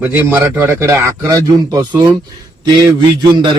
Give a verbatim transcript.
म्हणजे मराठवाड्याकडे अकरा जून पासून ते वीस जून दरम्यान